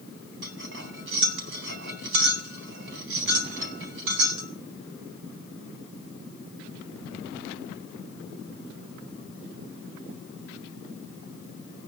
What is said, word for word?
(no speech)